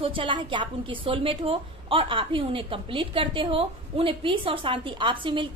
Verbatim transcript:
तो चला है कि आप उनकी सोलमेट हो और आप ही उन्हें कंप्लीट करते हो, उन्हें पीस और शांति आपसे मिलती